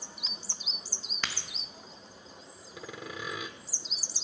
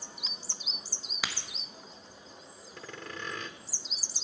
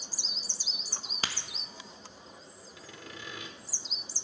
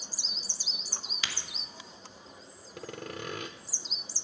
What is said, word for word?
(no speech)